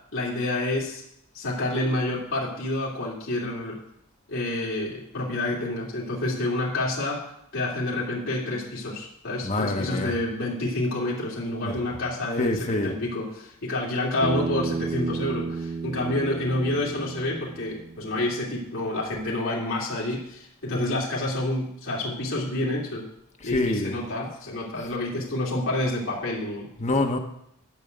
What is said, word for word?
la idea es sacarle el mayor partido a cualquier eh, propiedad que tengas. Entonces, de una casa te hacen de repente tres pisos, ¿sabes? Madre tres pisos mía. de veinticinco metros en lugar de una casa de sí, setenta sí. y pico. Y que alquilan cada uno por setecientos euros. En cambio, en Oviedo eso no se ve porque pues, no hay ese tipo, no, la gente no va en masa allí. Entonces las casas son, o sea, son pisos bien hechos. Sí. Y se nota, se nota. Es lo que dices tú, no son paredes de papel. No, no.